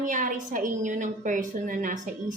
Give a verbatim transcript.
nangyari sa inyo ng person na nasa isip